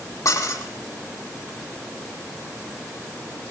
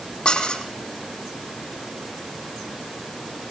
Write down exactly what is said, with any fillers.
(no speech)